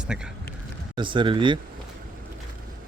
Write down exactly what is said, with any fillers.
Це ес ар ві.